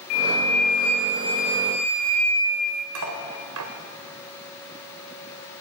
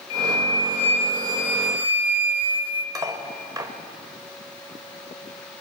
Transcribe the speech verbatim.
(no speech)